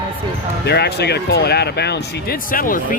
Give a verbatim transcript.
They're actually going to call it out of bounds. She did settle her feet.